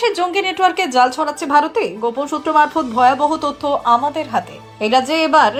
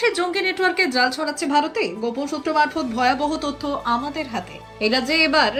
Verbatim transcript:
জঙ্গি নেটওয়ার্কে জাল ছড়াচ্ছে ভারতে, গোপন সূত্র মারফত ভয়াবহ তথ্য আমাদের হাতে। এই রাজ্যে এবার